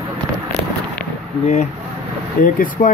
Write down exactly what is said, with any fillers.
ये एक इस